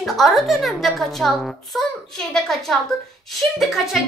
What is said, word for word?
Ara dönemde kaç aldın? Son şeyde kaç aldın? Şimdi kaça